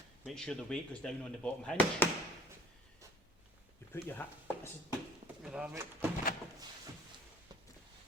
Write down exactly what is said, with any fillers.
Make sure the weight goes down on the bottom hinge. You put your hat, this is,